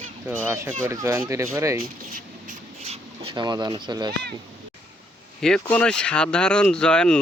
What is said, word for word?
তো আশা করি জয়েন দিলে পরেই সমাধান চলে আসবে। এ কোনো সাধারণ জয়েন